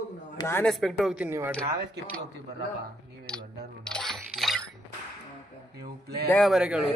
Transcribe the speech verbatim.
ನಾನೇ ಸ್ಪೆಕ್ಟ್ ಹೋಗ್ತೀನಿ ನೀವು ಆಡ್ರಿ ನಾವೇ ಸ್ಕಿಪ್ ಹೋಗ್ತೀವಿ ಬರಪ್ಪ ನೀವೇ ದೊಡ್ಡವರು ನಾವು ನೀವು ಪ್ಲೇ ಬೇಗ ಬರಕ್ಕೆ ಹೇಳು